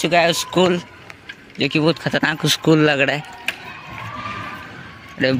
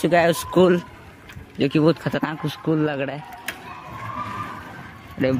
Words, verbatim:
चुका है स्कूल, जो कि बहुत खतरनाक स्कूल लग रहा है। अरे